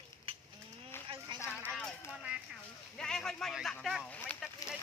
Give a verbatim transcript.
ừ anh đang nói món na khẩu. Dạ em hơi mày đặt đó, mày đặt đi đây.